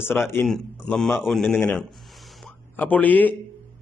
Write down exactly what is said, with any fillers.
കസ്റ in, ലമ്മ ഉൻ എന്നിങ്ങനെയാണ്. അപ്പോൾ ഈ